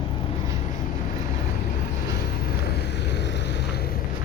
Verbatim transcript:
(no speech)